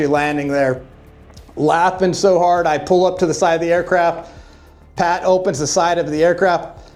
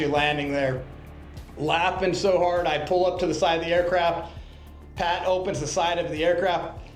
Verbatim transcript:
Landing there, laughing so hard, I pull up to the side of the aircraft. Pat opens the side of the aircraft.